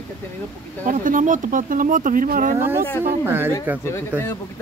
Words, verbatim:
Que ha tenido poquita. Párate en la moto, párate en la moto, firmar en la moto. Marica, se ve que ha tenido poquita